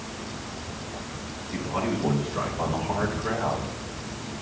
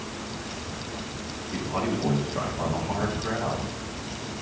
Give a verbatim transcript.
He thought he was going to strike on the hard ground.